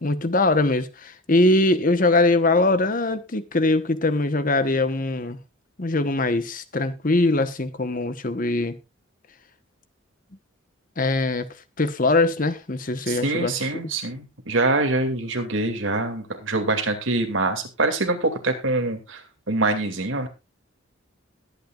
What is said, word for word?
Muito da hora mesmo. E eu jogaria Valorant, creio que também jogaria um, um jogo mais tranquilo, assim como, deixa eu ver, é, The Flowers, né? Não sei se você já Sim, chegou a sim, assistir. sim. Já, já joguei, já. Um jogo bastante massa. Parecido um pouco até com um Minezinho, ó.